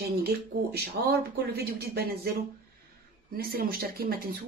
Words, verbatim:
عشان يجيلكوا اشعار بكل فيديو جديد بنزله. الناس اللي مشتركين ما تنسوش